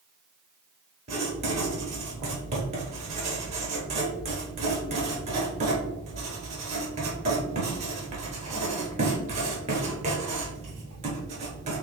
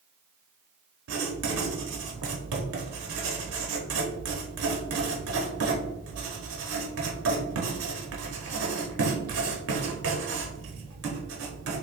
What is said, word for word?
(no speech)